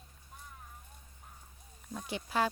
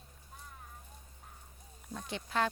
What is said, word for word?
มาเก็บภาพ